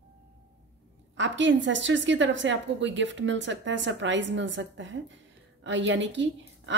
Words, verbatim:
आपके एंसेस्टर्स की तरफ से आपको कोई गिफ्ट मिल सकता है, सरप्राइज मिल सकता है, यानी कि